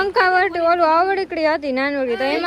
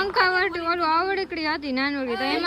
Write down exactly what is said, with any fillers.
પંખાવટી ઓલું આવડકડી હતી નાનોડી તો એમાં